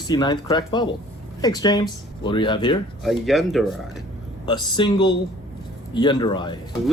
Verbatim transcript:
sixty-ninth cracked bubble. Thanks, James. What do we have here? A Yandere. A single Yandere.